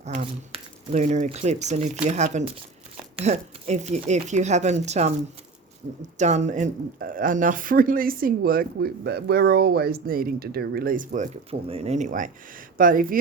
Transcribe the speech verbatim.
um, lunar eclipse. And if you haven't, if you if you haven't um, done en enough releasing work, we, we're always needing to do release work at full moon anyway. But if you